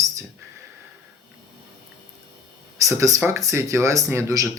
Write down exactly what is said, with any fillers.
Сатисфакції тілесні дуже